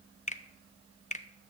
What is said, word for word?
(no speech)